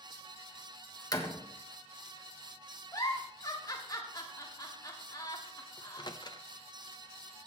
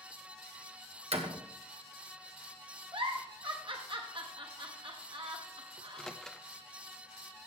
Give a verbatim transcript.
(no speech)